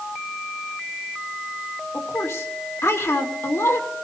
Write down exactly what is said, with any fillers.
Of course, I have a lot of